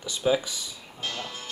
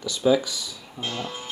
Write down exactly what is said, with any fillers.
the specs. Uh,